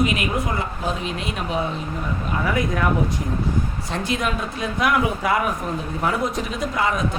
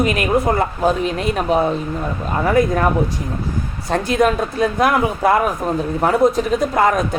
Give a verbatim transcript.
வினை கூட சொல்லலாம், வருவினை நம்ம இன்னும் வரக்கூடாது. அதனால் இது ஞாபகம் வச்சுங்க. சஞ்சீதான்றத்துலேருந்து தான் நம்மளுக்கு பிராரத்தம் வந்துருக்கு. இது அனுபவிச்சுட்டு இருக்கிறது பிராரத்தம்.